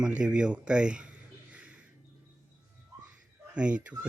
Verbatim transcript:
มารีวิวไก่ให้ทุกคน